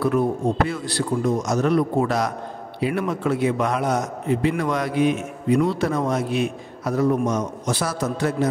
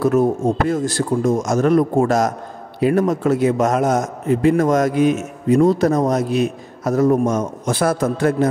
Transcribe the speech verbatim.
ಉಪಯೋಗಿಸಿಕೊಂಡು ಅದರಲ್ಲೂ ಕೂಡ ಹೆಣ್ಣು ಮಕ್ಕಳಿಗೆ ಬಹಳ ವಿಭಿನ್ನವಾಗಿ ವಿನೂತನವಾಗಿ ಅದರಲ್ಲೂ ಮ ಹೊಸ ತಂತ್ರಜ್ಞಾನ